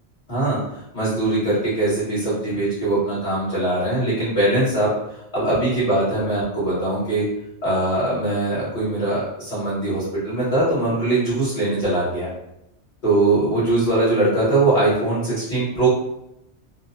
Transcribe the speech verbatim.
हाँ, मज़दूरी करके कैसे भी सब्ज़ी बेच के वो अपना काम चला रहे हैं। लेकिन बैलेंस आप अब अभी की बात है मैं आपको बताऊँ कि अ, मैं कोई मेरा संबंधी हॉस्पिटल में था तो मैं उनके लिए जूस लेने चला गया। तो वो जूस वाला जो लड़का था वो आईफ़ोन सिक्सटीन प्रो